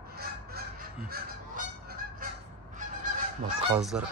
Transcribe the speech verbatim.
Bak kazlar